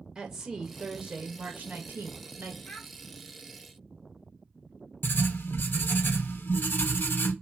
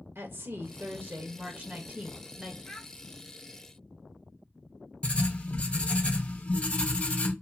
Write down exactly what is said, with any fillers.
At sea, Thursday, March nineteenth. Night-